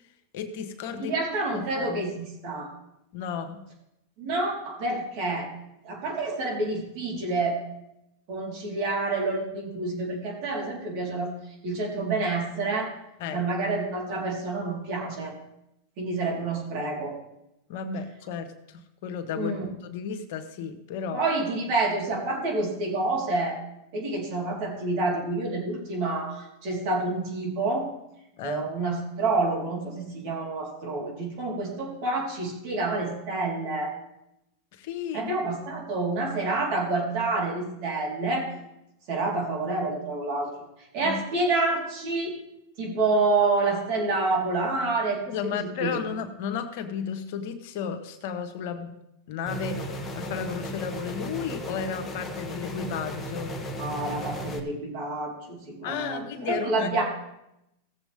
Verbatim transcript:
E ti scordi? In realtà non credo che esista. No. No, perché a parte che sarebbe difficile conciliare l'all inclusive, perché a te ad esempio piace la il centro benessere, ma Eh, magari ad un'altra persona non piace, quindi sarebbe uno spreco. vabbè, certo, quello da quel Mh. punto di vista sì, però Poi ti ripeto, se a parte queste cose, vedi che ci sono tante attività, tipo io nell'ultima c'è stato un tipo, eh, un astrologo, non so se si chiamano astrologi, comunque questo qua ci spiegava le stelle. E figo. abbiamo passato una serata a guardare le stelle, serata favorevole tra l'altro, e a spiegarci tipo la stella polare, Scusa, queste ma cose però qui. non ho, non ho capito, sto tizio stava sulla nave a fare la crociera pure lui o era parte dell'equipaggio? No, la parte dell'equipaggio Ah, quindi sicuramente. era Però una... l'abbia-